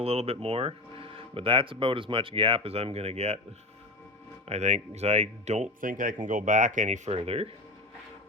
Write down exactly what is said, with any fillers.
a little bit more, but that's about as much gap as I'm gonna get, I think, because I don't think I can go back any further.